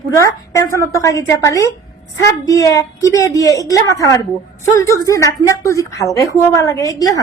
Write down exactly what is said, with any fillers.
পুরো টেনশন তো কাগিজা পালি সাপ দিয়ে কিবে দিয়ে এগুলা মাথা মারবো চুল চুল যে নাক নাক তো যে ভালকে খুয়াবা লাগে এগুলা